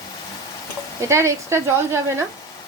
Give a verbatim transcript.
এটার এক্সট্রা জল যাবে না,